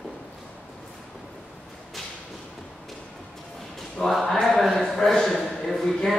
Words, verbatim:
So I have an expression, if we can't